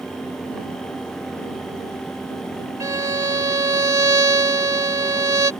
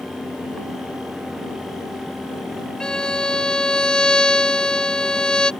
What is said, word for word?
(no speech)